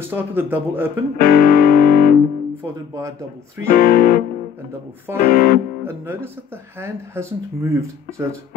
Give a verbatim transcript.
Start with a double open, followed by a double three and double five, and notice that the hand hasn't moved, so it's